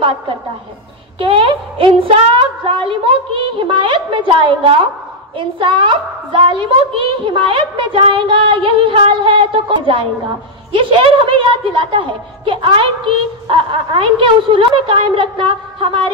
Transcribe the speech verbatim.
बात करता है कि इंसाफ जालिमों की हिमायत में जाएगा, इंसाफ जालिमों की हिमायत में जाएगा, यही हाल है तो कौन जाएगा। ये शेर हमें याद दिलाता है कि आइन की आइन के उसूलों में कायम रखना हमारे